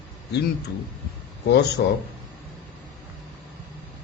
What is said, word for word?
into cos of